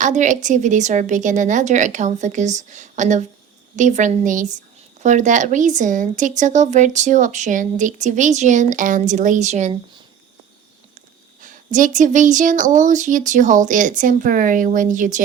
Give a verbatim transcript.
Other activities are big and another account focus on the different needs. For that reason, TikTok offered two options, deactivation and deletion. Deactivation allows you to hold it temporarily when you